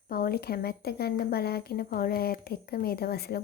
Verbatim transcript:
පවුලේ කැමැත්ත ගන්න බලාගෙන පවුලේ අයත් එක්ක මේ දවස්වල